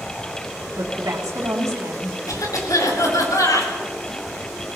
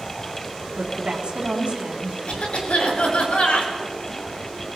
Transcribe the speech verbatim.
Put the basket on his head.